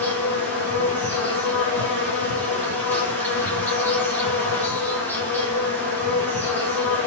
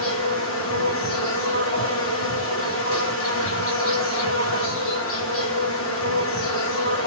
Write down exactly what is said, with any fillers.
(no speech)